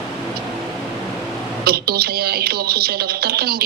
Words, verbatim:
Waktu saya itu waktu saya daftar kan